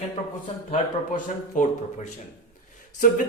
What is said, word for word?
second proportion, third proportion, fourth proportion. So with